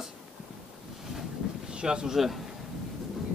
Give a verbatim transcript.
Сейчас уже